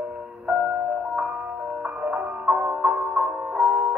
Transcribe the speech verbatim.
(no speech)